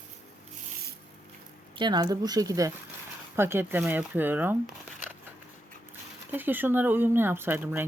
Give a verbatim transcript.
Genelde bu şekilde paketleme yapıyorum. Keşke şunlara uyumlu yapsaydım renk